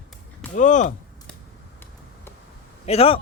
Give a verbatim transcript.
โอ้ไอ้ท้อง